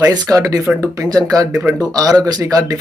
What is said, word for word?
rice card different, pension card different, Aarogyasri card